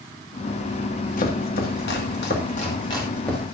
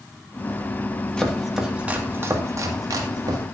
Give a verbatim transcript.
(no speech)